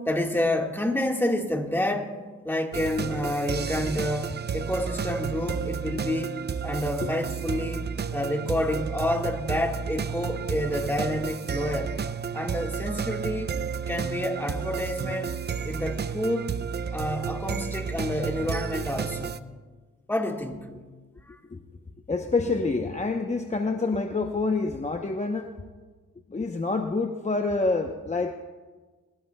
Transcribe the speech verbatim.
That is a condenser is the bad like um, uh, you can uh, ecosystem group it will be and uh, faithfully uh, recording all the bad echo in the dynamic lower and uh, sensitivity can be an advertisement in the cool uh, acoustic and uh, environment also. What do you think? Especially, and this condenser microphone is not even is not good for uh, like